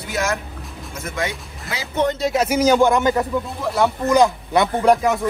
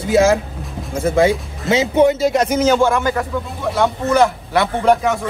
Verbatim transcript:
S V R, Maksud baik. Main point je kat sini yang buat ramai customer pun buat lampu lah. Lampu belakang so